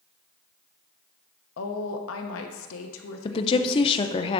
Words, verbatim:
But the gypsy shook her head.